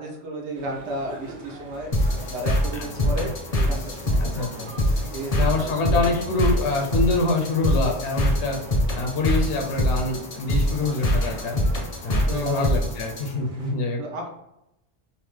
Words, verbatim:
school যে গানটা বৃষ্টির সময় তার রেকর্ডিংস করে আচ্ছা আচ্ছা এই আমার সকালটা অনেক শুরু সুন্দরভাবে শুরু হলো এমন একটা পরিবেশে আপনার গান দিয়ে শুরু হলো সকালটা তো ভালো লাগছে আর কি